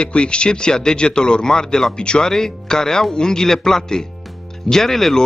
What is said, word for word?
cu excepția degetelor mari de la picioare, care au unghiile plate. Ghearele lor